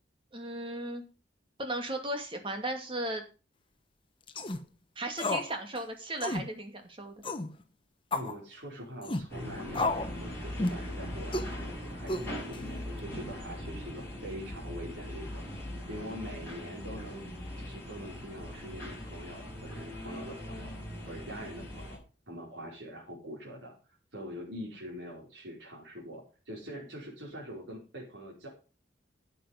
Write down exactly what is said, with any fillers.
嗯，不能说多喜欢，但是还是挺享受的，去了还是挺享受的。我说实话，我从来没有就觉得滑雪是一个非常危险的运动，因为我每年都能就是都能听到我身边的朋友，或者是朋友的朋友，或者家人的朋友，他们滑雪然后骨折的，所以我就一直没有去尝试过。就虽然就是就算是我跟被朋友叫。